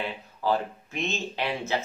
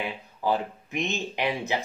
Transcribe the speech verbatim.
और P N